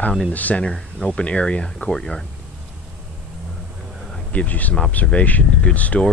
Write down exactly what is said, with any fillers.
compound in the center, an open area, courtyard. Gives you some observation, good story.